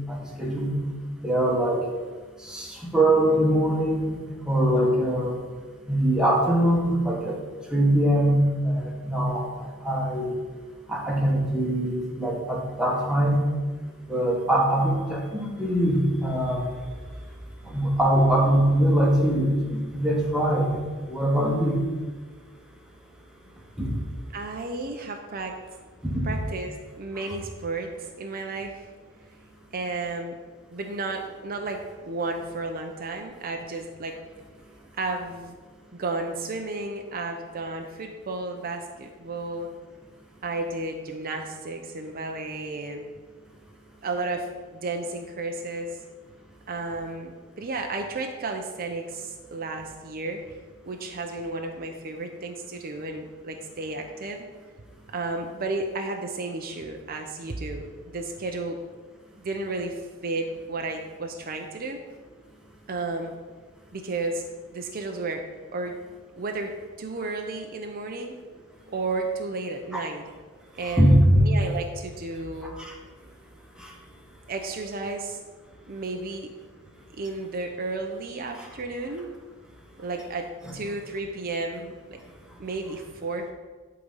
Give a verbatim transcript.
my schedule. They are like super early in the morning or like uh, in the afternoon, like at three p m. Uh, no, I I I can't do it like at that time. But I, I would definitely uh, I, I would really like to, to get right. What about you? I have pract- practiced many sports in my life, um, but not not like one for a long time. I've just like I've gone swimming, I've done football, basketball, I did gymnastics and ballet and a lot of dancing courses. Um, but yeah, I tried calisthenics last year, which has been one of my favorite things to do and like stay active. Um, but it, I had the same issue as you do. The schedule didn't really fit what I was trying to do, um, because the schedules were or whether too early in the morning or too late at night. And me, I like to do exercise maybe in the early afternoon, like at two, three p m, like maybe four